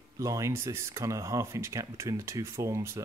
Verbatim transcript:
lines, this kind of half inch gap between the two forms that